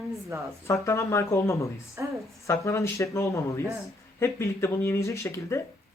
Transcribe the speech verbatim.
lazım. Saklanan marka olmamalıyız. Evet. Saklanan işletme olmamalıyız. Evet. Hep birlikte bunu yenecek şekilde